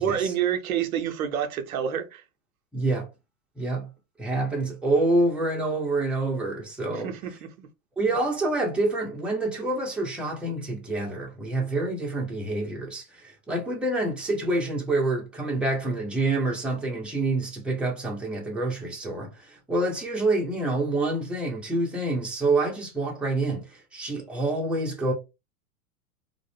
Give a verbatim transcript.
Or yes. in your case, that you forgot to tell her. Yeah, yeah, it happens over and over and over. So we also have different, when the two of us are shopping together, we have very different behaviors. Like we've been in situations where we're coming back from the gym or something and she needs to pick up something at the grocery store. Well, it's usually, you know, one thing, two things. So I just walk right in. She always goes